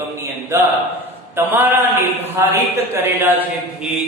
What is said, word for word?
ની અંદર તમારા નિર્ધારિત કરેલા જે ધ્યેય